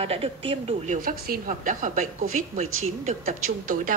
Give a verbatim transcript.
đã được tiêm đủ liều vaccine hoặc đã khỏi bệnh covid mười chín được tập trung tối đa